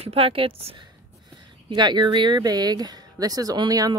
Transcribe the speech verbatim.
two pockets. You got your rear bag. This is only on the